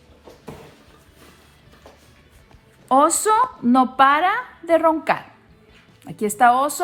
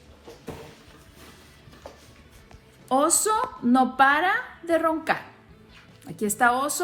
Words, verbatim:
Oso no para de roncar. Aquí está oso.